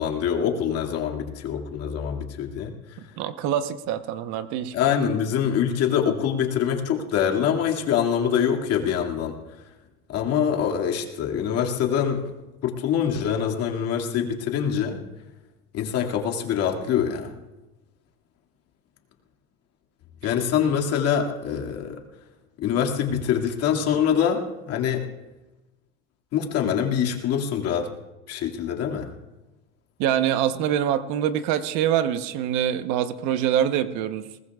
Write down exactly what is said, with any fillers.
Lan diyor okul ne zaman bitiyor, okul ne zaman bitiyor diye. Ya, klasik zaten onlar değişmiyor. Aynen bizim ülkede okul bitirmek çok değerli ama hiçbir anlamı da yok ya bir yandan. Ama işte üniversiteden kurtulunca en azından üniversiteyi bitirince insan kafası bir rahatlıyor ya. Yani sen mesela e, üniversiteyi bitirdikten sonra da hani muhtemelen bir iş bulursun rahat bir şekilde değil mi? Yani aslında benim aklımda birkaç şey var. Biz şimdi bazı projelerde yapıyoruz.